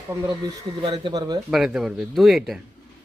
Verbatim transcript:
পনেরো বিশ কেজি বাড়াইতে পারবে বাড়াইতে পারবে দুই এটা